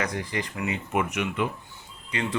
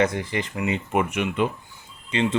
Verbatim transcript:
আছে শেষ মিনিট পর্যন্ত, কিন্তু